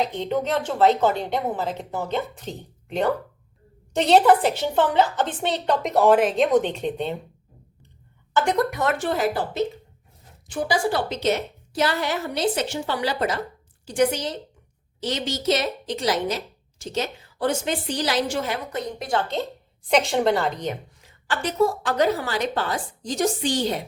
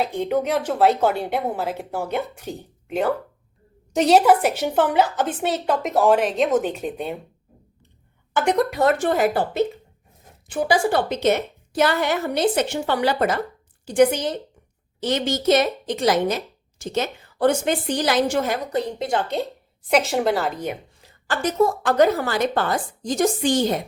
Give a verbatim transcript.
Eight हो गया और जो वाई कोऑर्डिनेट है वो हमारा कितना हो गया, थ्री। क्लियर? तो ये था सेक्शन फॉर्मूला। अब इसमें एक टॉपिक और रह गया, वो देख लेते हैं। अब देखो थर्ड जो है टॉपिक, छोटा सा टॉपिक है। क्या है, हमने सेक्शन फॉर्मूला पढ़ा कि जैसे ये ए बी के एक लाइन है, ठीक है, और उसमें सी लाइन जो है वो कहीं पे जाके सेक्शन बना रही है। अब देखो अगर हमारे पास ये जो सी है,